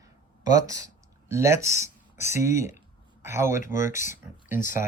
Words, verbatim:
But let's see how it works inside.